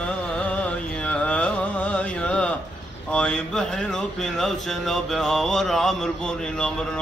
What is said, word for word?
ay bحلو بلو شلو بهور عمر بوري الأمر